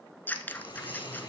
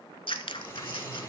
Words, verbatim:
(no speech)